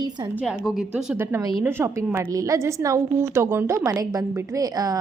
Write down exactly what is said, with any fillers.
ಈ ಸಂಜೆ ಆಗೋಗಿತ್ತು, ಸೊ ದಟ್ ನಾವು ಏನೂ ಶಾಪಿಂಗ್ ಮಾಡಲಿಲ್ಲ. ಜಸ್ಟ್ ನಾವು ಹೂವು ತೊಗೊಂಡು ಮನೆಗೆ ಬಂದುಬಿಟ್ವಿ.